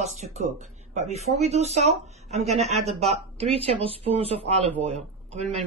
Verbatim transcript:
to cook. But before we do so, I'm gonna add about three tablespoons of olive oil.